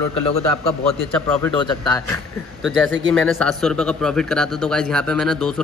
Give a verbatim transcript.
Download कर लोगे तो आपका बहुत ही अच्छा प्रॉफिट हो सकता है। तो जैसे कि मैंने सात सौ रुपये का प्रॉफिट करा था, तो गाइस यहाँ पे मैंने दो सौ